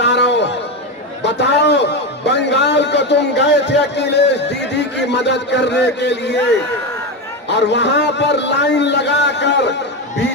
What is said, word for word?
बताओ, बंगाल को तुम गए थे अखिलेश दीदी की मदद करने के लिए और वहां पर लाइन लगाकर